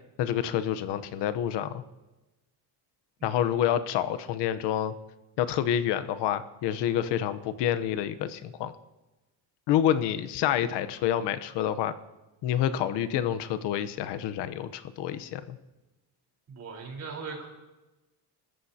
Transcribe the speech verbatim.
那这个车就只能停在路上。然后如果要找充电桩，要特别远的话，也是一个非常不便利的一个情况。如果你下一台车要买车的话，你会考虑电动车多一些，还是燃油车多一些呢？我应该会